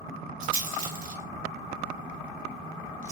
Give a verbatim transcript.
(no speech)